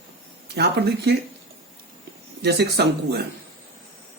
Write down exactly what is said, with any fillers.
यहां पर देखिए जैसे एक शंकु है,